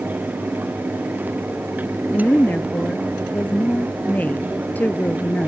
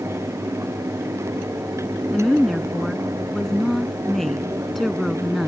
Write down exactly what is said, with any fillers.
The new network was not made to rule the night.